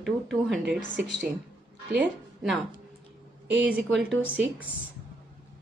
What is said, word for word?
to two hundred sixteen. Clear? Now a is equal to six,